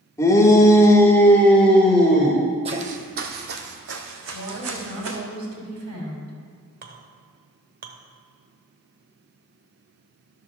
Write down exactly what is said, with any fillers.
Ooh. Water is not always to be found.